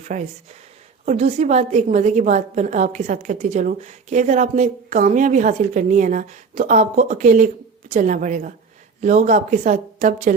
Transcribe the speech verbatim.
Fries. और दूसरी बात, एक मज़े की बात पर आपके साथ करती चलूँ कि अगर आपने कामयाबी हासिल करनी है ना, तो आपको अकेले चलना पड़ेगा। लोग आपके साथ तब चल